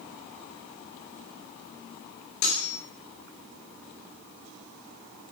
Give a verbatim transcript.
(no speech)